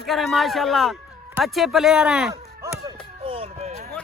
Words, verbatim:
करें माशाल्लाह, अच्छे प्लेयर हैं।